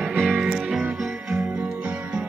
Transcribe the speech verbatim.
(no speech)